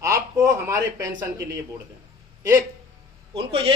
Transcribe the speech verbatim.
आपको हमारे पेंशन के लिए वोट देना। एक उनको ये